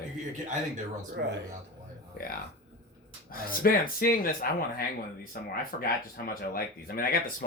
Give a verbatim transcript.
I think they run smoothly right. without the light. Huh? Yeah. Uh, so man, seeing this, I want to hang one of these somewhere. I forgot just how much I like these. I mean, I got the small.